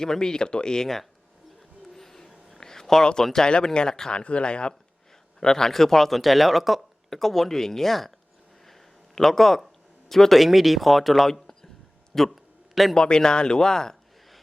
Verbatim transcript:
ที่มันไม่ดีกับตัวเองอ่ะพอเราสนใจแล้วเป็นไงหลักฐานคืออะไรครับหลักฐานคือพอเราสนใจแล้วแล้วก็แล้วก็วนอยู่อย่างเงี้ยเราก็คิดว่าตัวเองไม่ดีพอจนเราหยุดเล่นบอลไปนานหรือว่า